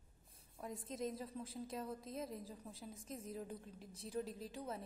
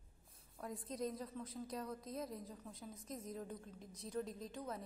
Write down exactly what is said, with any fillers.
और इसकी range of motion क्या होती है? रेंज ऑफ मोशन इसकी zero degree zero degree to one